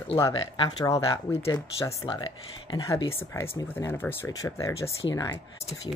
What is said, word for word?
love it. After all that, we did just love it. And hubby surprised me with an anniversary trip there, just he and I. Just a few